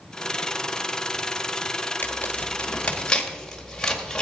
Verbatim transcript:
(no speech)